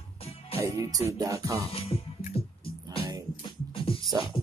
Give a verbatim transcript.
at youtube dot com. Alright, so